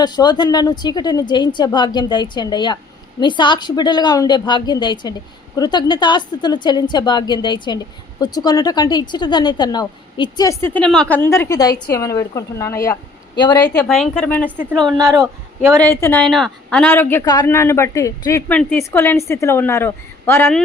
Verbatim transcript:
శోధనలను చీకటిని జయించే భాగ్యం దయచేయండి అయ్యా. మీ సాక్షి బిడ్డలుగా ఉండే భాగ్యం దయచేయండి. కృతజ్ఞతాస్తుతులు చెల్లించే భాగ్యం దయచేయండి. పుచ్చుకొనుట కంటే ఇచ్చుటదనే తన్నావు. ఇచ్చే స్థితిని మాకందరికీ దయచేయమని వేడుకుంటున్నానయ్యా. ఎవరైతే భయంకరమైన స్థితిలో ఉన్నారో, ఎవరైతే నాయన అనారోగ్య కారణాన్ని బట్టి ట్రీట్మెంట్ తీసుకోలేని స్థితిలో ఉన్నారో వారందరూ